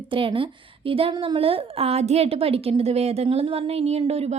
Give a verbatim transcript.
ഇത്രയാണ്. ഇതാണ് നമ്മൾ ആദ്യമായിട്ട് പഠിക്കേണ്ടത്. വേദങ്ങൾ എന്ന് പറഞ്ഞാൽ ഇനിയുണ്ട് ഒരുപാട്.